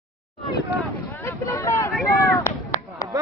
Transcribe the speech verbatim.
Metti nel mezzo!